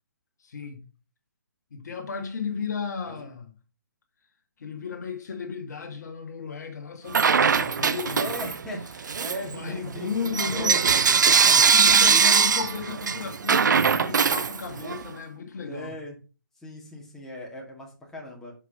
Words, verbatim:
Sim. E tem a parte que ele Mas vira. Que ele vira meio que celebridade lá na Noruega, lá só. É, é, barriguinho, cabeça, né? Muito legal. É, sim, sim, sim. É, é, é massa pra caramba.